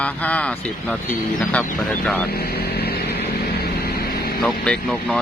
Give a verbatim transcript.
ห้าสิบนาทีนะครับบรรยากาศนกเล็กนกน้อย